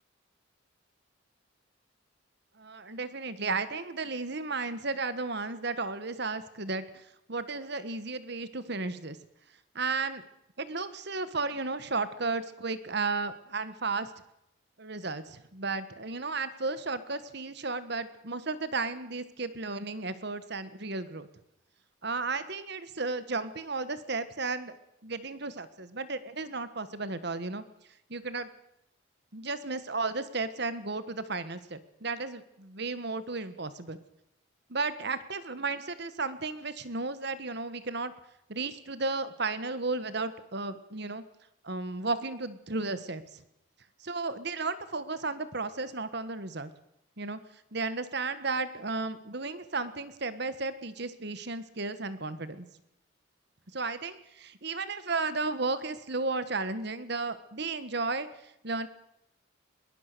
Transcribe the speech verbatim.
Uh, definitely. I think the lazy mindset are the ones that always ask that what is the easiest way to finish this? And it looks uh, for, you know, shortcuts, quick uh, and fast results. But, uh, you know, at first shortcuts feel short, but most of the time they skip learning efforts and real growth. Uh, I think it's uh, jumping all the steps and getting to success, but it, it is not possible at all. You know, you cannot just miss all the steps and go to the final step. That is way more too impossible. But active mindset is something which knows that you know we cannot reach to the final goal without uh, you know um, walking to through the steps. So they learn to focus on the process, not on the result. You know, they understand that um, doing something step by step teaches patience, skills, and confidence. So I think even if uh, the work is slow or challenging, the they enjoy learn